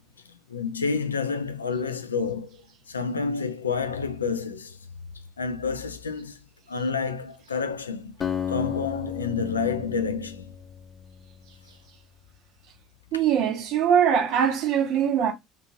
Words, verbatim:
When change doesn't always roar, sometimes it quietly persists. And persistence, unlike corruption, compound in the right direction. Yes, you are absolutely right.